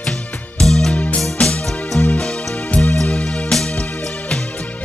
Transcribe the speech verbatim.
(no speech)